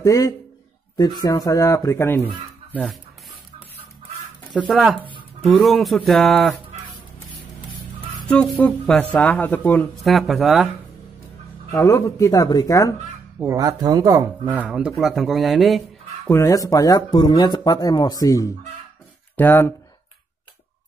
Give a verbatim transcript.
Seperti tips yang saya berikan ini. Nah, setelah burung sudah cukup basah ataupun setengah basah, lalu kita berikan ulat hongkong. Nah, untuk ulat hongkongnya ini gunanya supaya burungnya cepat emosi dan